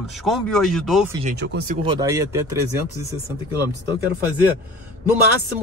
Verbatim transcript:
Com o BYD Dolphin, gente, eu consigo rodar aí até trezentos e sessenta quilômetros. Então eu quero fazer no máximo